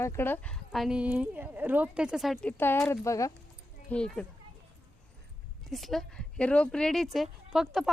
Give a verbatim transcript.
इकडं आणि रोप त्याच्यासाठी तयार आहेत बघा. हे इकडं दिसलं, हे रोप रेडीच आहे, फक्त